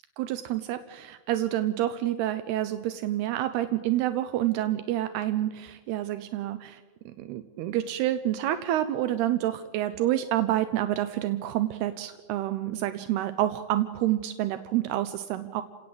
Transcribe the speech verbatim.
Gutes Konzept. Also, dann doch lieber eher so bisschen mehr arbeiten in der Woche und dann eher einen, ja, sage ich mal, hm, gechillten Tag haben oder dann doch eher durcharbeiten, aber dafür dann komplett, ähm, sage ich mal, auch am Punkt wenn der Punkt aus ist, dann au